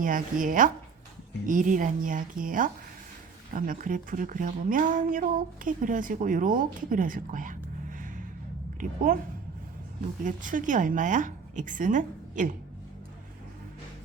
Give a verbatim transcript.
이야기예요? 음. 일이란 이야기예요? 그러면 그래프를 그려보면 이렇게 그려지고 이렇게 그려질 거야. 그리고 여기가 축이 얼마야? x는 일.